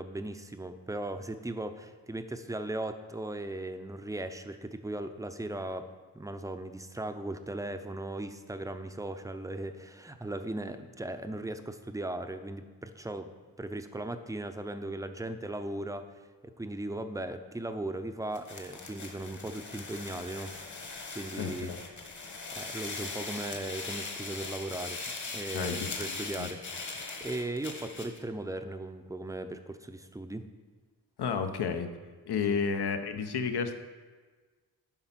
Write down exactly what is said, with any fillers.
benissimo, però se tipo ti metti a studiare alle otto e non riesci perché tipo io la sera, ma lo so, mi distrago col telefono, Instagram, i social e alla fine cioè, non riesco a studiare, quindi perciò preferisco la mattina sapendo che la gente lavora e quindi dico vabbè, chi lavora, chi fa, e quindi sono un po' tutti impegnati, no? Quindi eh, lo uso un po' come, come scusa per lavorare e eh. per studiare. E io ho fatto lettere moderne comunque come percorso di studi. Ah, ok. E, e dicevi che